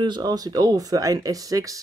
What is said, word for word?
es aussieht. Oh, für ein S sechs